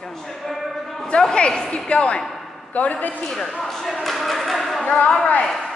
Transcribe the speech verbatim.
It's okay, just keep going. Go to the teeter. You're all right.